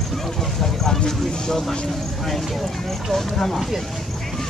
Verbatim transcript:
看嘛。